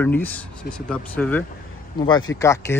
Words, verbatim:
Nisso, não sei se dá para você ver, não vai ficar quente.